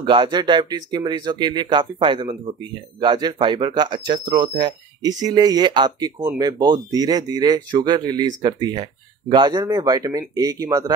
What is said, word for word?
गाजर डायबिटीज के मरीजों के लिए काफी फायदेमंद होती है। गाजर फाइबर का अच्छा स्रोत है, इसीलिए ये आपके खून में बहुत धीरे धीरे शुगर रिलीज करती है। गाजर में विटामिन ए की मात्रा